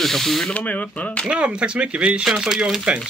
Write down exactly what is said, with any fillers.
Du kanske vill vara med och öppna den? Ja, men tack så mycket. Vi kör en så joint bench.